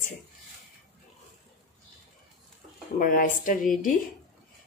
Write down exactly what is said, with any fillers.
আমার রাইসটা রেডি।